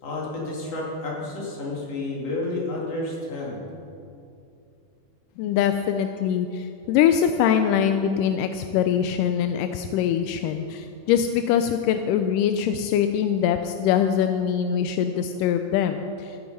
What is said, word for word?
Thought we disrupt ecosystems we barely understand. Definitely. There's a fine line between exploration and exploration. Just because we can reach certain depths doesn't mean we should disturb them.